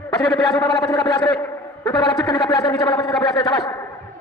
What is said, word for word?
बचने का प्रयास, ऊपर वाला बचने का प्रयास करे, ऊपर वाला चिट करने का प्रयास करे, नीचे वाला बचने का प्रयास करे, शाबाश।